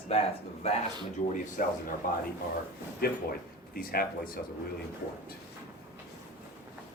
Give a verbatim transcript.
Vast, the vast majority of cells in our body are diploid. These haploid cells are really important.